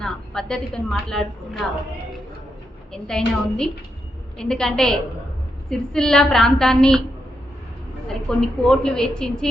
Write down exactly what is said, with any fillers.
పద్ధతితో మాట్లాడుతున్న ఎంతైనా ఉంది. ఎందుకంటే సిరిసిల్ల ప్రాంతాన్ని మరి కొన్ని కోట్లు వెచ్చించి